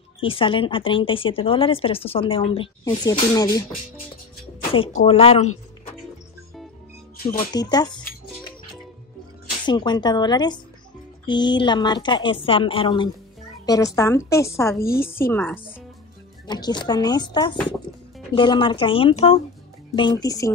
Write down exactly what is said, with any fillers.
y salen a treinta y siete dólares, pero estos son de hombre en siete y medio. Se colaron. Botitas cincuenta dólares y la marca es Sam Edelman, pero están pesadísimas. Aquí están estas de la marca Impel, veinticinco.